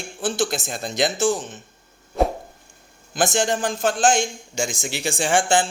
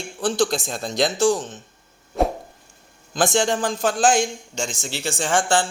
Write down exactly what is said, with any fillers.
untuk kesehatan jantung. Masih ada manfaat lain dari segi kesehatan